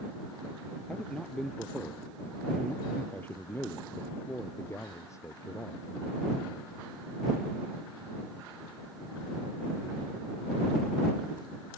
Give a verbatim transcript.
Had it not been for her, I do not think I should have noticed that the floor of the gallery sloped at all.